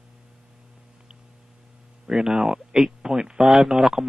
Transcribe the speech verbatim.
We're now eight point five nautical miles